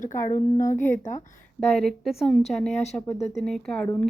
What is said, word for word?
काढून न घेता डायरेक्ट चमच्याने अशा पद्धतीने काढून